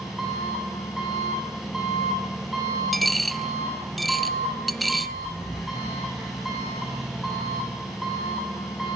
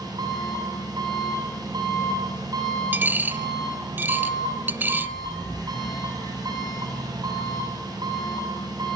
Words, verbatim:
(no speech)